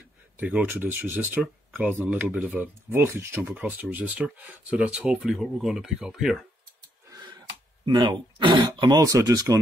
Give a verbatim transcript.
they go to this resistor, causing a little bit of a voltage jump across the resistor. So that's hopefully what we're going to pick up here. Now, I'm also just going